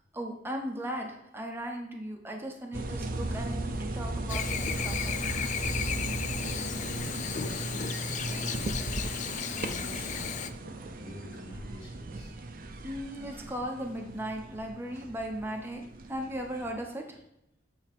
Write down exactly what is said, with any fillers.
Oh, I'm glad I ran into you. I just finished this book and I need to talk about it with someone. Mm, it's called The Midnight Library by Matt Haig. Have you ever heard of it?